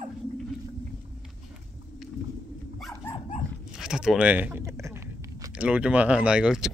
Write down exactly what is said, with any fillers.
Thật tổ này lôi cho mà này có